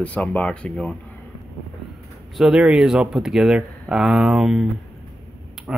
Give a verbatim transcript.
This unboxing going. So there he is, all put together. Um,